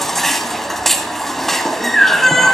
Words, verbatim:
(no speech)